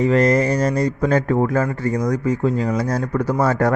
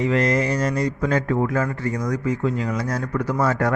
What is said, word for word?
ഇവയെ ഞാൻ ഇപ്പോൾ നെറ്റ് കൂട്ടിലാണ് ഇട്ടിരിക്കുന്നത്. ഇപ്പോൾ ഈ കുഞ്ഞുങ്ങളെ ഞാനിപ്പോൾ എടുത്ത് മാറ്റാറ്